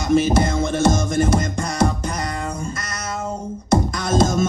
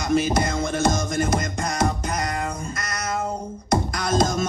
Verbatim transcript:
Me down with a love and it went pow pow. Ow. I love my